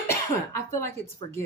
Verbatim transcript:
I feel like it's forgiveness.